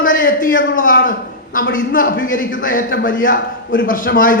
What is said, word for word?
വരെ എത്തി എന്നുള്ളതാണ് നമ്മൾ ഇന്ന് അഭിമുഖീകരിക്കുന്ന ഏറ്റവും വലിയ ഒരു പ്രശ്നമായി